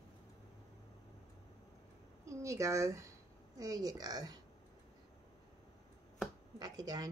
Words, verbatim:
In you go. There you go. Back again.